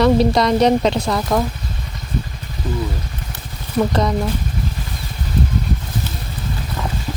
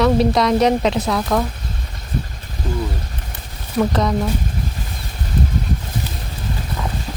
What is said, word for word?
Ang bintahan dyan per sako? Oo. Magkano?